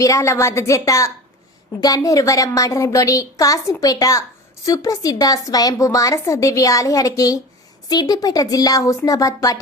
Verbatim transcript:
విరాళవాద జత గన్నేరువరం మండలంలోని కాసింపేట సుప్రసిద్ధ స్వయంభూ మానసాదేవి ఆలయానికి సిద్దిపేట జిల్లా హుస్నాబాద్